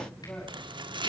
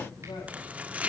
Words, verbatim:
(no speech)